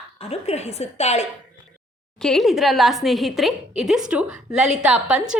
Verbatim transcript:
ಅನುಗ್ರಹಿಸುತ್ತಾಳೆ. ಕೇಳಿದ್ರಲ್ಲ ಸ್ನೇಹಿತರೆ, ಇದಿಷ್ಟು ಲಲಿತಾ ಪಂಚಮಿ